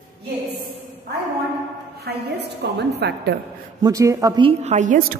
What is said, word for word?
Yes, I want highest common factor. मुझे अभी highest